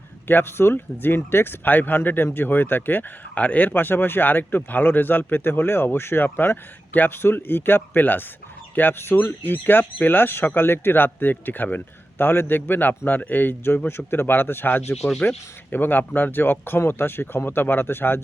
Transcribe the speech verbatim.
Capsule Zintex five hundred MG হয়ে থাকে। আর এর পাশাপাশি আরেকটু ভালো রেজাল্ট পেতে হলে অবশ্যই আপনার capsule E-Cap plus capsule E-Cap plus সকালে একটি রাত্রে একটি খাবেন, তাহলে দেখবেন আপনার এই জৈব শক্তিটা বাড়াতে সাহায্য করবে এবং আপনার যে অক্ষমতা সেই ক্ষমতা বাড়াতে সাহায্য